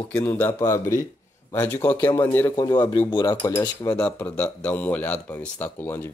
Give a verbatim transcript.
porque não dá pra abrir. Mas de qualquer maneira, quando eu abrir o buraco ali, acho que vai dar pra dar, dar uma olhada pra ver se tá colando de